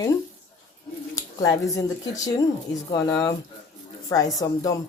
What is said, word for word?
Clive is in the kitchen. He's gonna fry some dumplings.